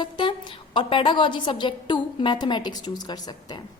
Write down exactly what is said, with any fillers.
सकते हैं और pedagogy subject to mathematics choose कर सकते हैं।